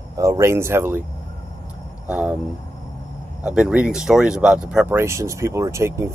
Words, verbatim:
uh, rains heavily. Um, I've been reading stories about the preparations people are taking